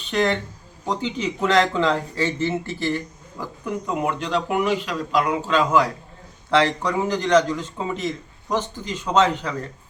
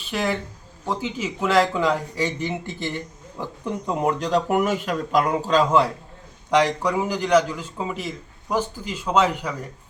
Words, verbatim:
বিশ্বের প্রতিটি কোনায় কোনায় এই দিনটিকে অত্যন্ত মর্যাদাপূর্ণ হিসাবে পালন করা হয়। তাই করিমগঞ্জ জেলা জুলুস কমিটির প্রস্তুতি সভা হিসাবে